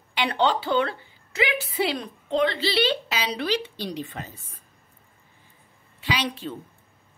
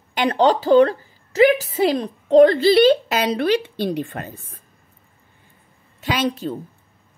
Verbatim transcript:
an author treats him coldly and with indifference. Thank you.